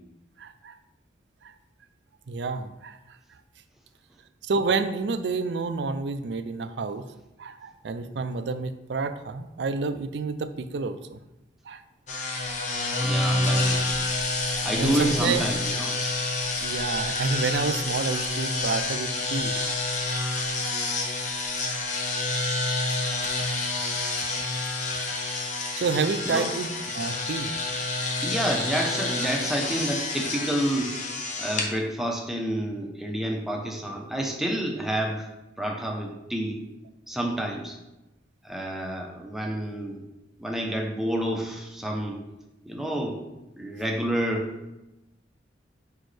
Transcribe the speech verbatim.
Yeah. So when you know there is no non-veg made in a house, and if my mother make paratha, I love eating with the pickle also. Yeah, like I And do it sometimes, sometimes, you know. yeah. And when I was small, I used to eat paratha with tea. So have you You tried know, with uh, tea? yeah, that's that's I think the typical uh, breakfast in India and Pakistan. I still have paratha with tea sometimes uh, when when I get bored of some, you know, regular